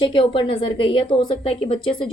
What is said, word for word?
के ऊपर नजर गई है, तो हो सकता है कि बच्चे से